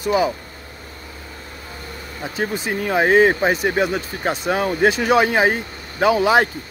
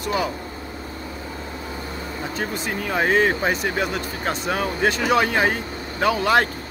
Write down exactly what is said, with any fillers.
Pessoal, ativa o sininho aí para receber as notificações, deixa um joinha aí, dá um like.